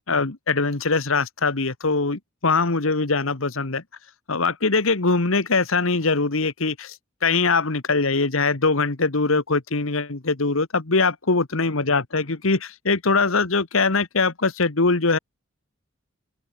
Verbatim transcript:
अ, adventurous रास्ता भी है, तो वहाँ मुझे भी जाना पसंद है। अ, बाकी देखिए घूमने का ऐसा नहीं ज़रूरी है कि कहीं आप निकल जाइए, चाहे दो घंटे दूर हो, कोई तीन घंटे दूर हो, तब भी आपको उतना ही मज़ा आता है क्योंकि एक थोड़ा-सा जो क्या है ना कि आपका शेड्यूल जो है